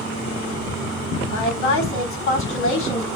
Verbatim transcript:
I advise that its postulations